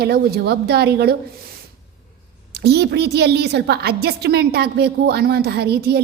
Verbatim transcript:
ಕೆಲವು ಜವಾಬ್ದಾರಿಗಳು, ಈ ಪ್ರೀತಿಯಲ್ಲಿ ಸ್ವಲ್ಪ ಅಡ್ಜಸ್ಟ್ಮೆಂಟ್ ಆಗಬೇಕು ಅನ್ನುವಂತಹ ರೀತಿಯಲ್ಲಿ